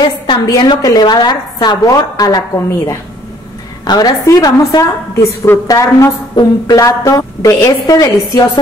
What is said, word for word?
es también lo que le va a dar sabor a la comida. Ahora sí, vamos a disfrutarnos un plato de este delicioso